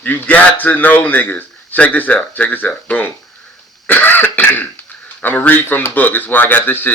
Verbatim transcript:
You got to know niggas. Check this out. Check this out. Boom. I'm going to read from the book. This is why I got this shit.